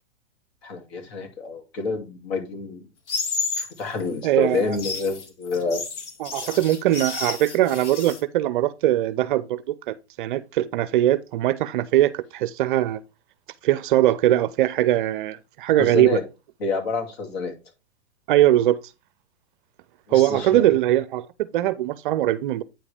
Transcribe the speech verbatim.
حلويات هناك او كده ميادين مش متاحه للاستخدام آه، غير. اعتقد ممكن على فكره، انا برضو الفكره لما رحت دهب برضو كانت هناك الحنفيات او ميه الحنفيه كانت تحسها فيها صدى كده، او فيها حاجه في حاجه غريبه. خزانات، هي عباره عن خزانات. ايوه بالظبط. هو بس اعتقد ال- هي اعتقد دهب ومرسى علم قريبين من بعض.